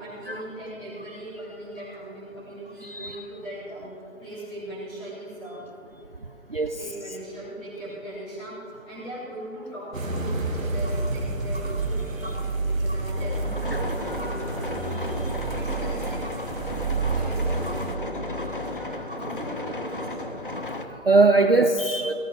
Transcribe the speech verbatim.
But knowing that everyone in that community going to that um, place where Ganesha is, uh, yes, Ganesha, to take care of Ganesha, and they are going to talk to each other, like they are going to talk to each other, and they are Uh, I guess